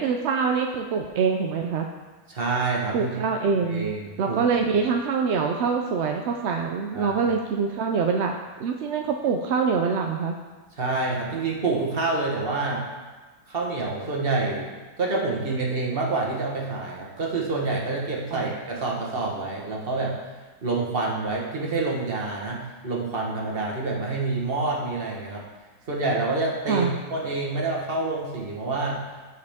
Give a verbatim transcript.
คือข้าวนี่คือปลูกเองถูกไหมคะใช่ครับปลูกข้าวเองเองเราก็เลยมีทั้งข้าวเหนียวข้าวสวยข้าวสารเราก็เลยกินข้าวเหนียวเป็นหลักแล้วที่นั่นเขาปลูกข้าวเหนียวเป็นหลักครับใช่ครับจริงๆปลูกทุกข้าวเลยแต่ว่าข้าวเหนียวส่วนใหญ่ก็จะหุงกินกันเองมากกว่าที่จะเอาไปขายครับก็คือส่วนใหญ่ก็จะเก็บใส่กระสอบกระสอบไว้แล้วก็แบบลมควันไว้ที่ไม่ใช่ลมยานะลมควันธรรมดาที่แบบไม่ให้มีมอดมีอะไรนะครับส่วนใหญ่เราก็จะตีคนเองไม่ได้เอาเข้าโรงสีเพราะว่า